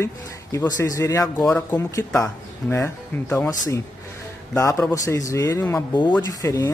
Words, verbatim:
e vocês verem agora como que tá, né? Então assim, dá para vocês verem uma boa diferença.